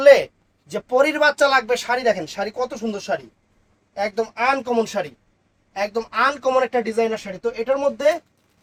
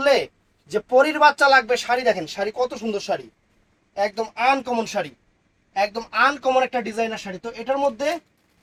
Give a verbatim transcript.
বললে যে পরীর বাচ্চা লাগবে শাড়ি, দেখেন শাড়ি কত সুন্দর শাড়ি, একদম আনকমন শাড়ি, একদম আনকমন একটা ডিজাইনার শাড়ি। তো এটার মধ্যে